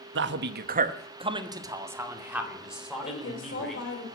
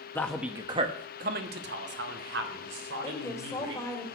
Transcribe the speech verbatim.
That'll be G'Kar coming to tell us how unhappy his son is.